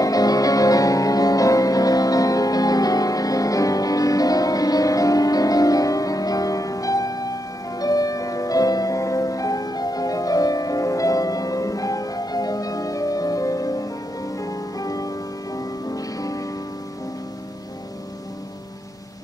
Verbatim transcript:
(no speech)